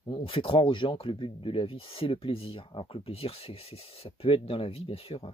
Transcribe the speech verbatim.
On fait croire aux gens que le but de la vie, c'est le plaisir. Alors que le plaisir, c'est, c'est, ça peut être dans la vie, bien sûr,